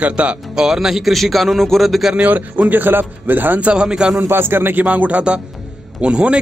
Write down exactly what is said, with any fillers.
करता और न ही कृषि कानूनों को रद्द करने और उनके खिलाफ विधानसभा में कानून पास करने की मांग उठाता। उन्होंने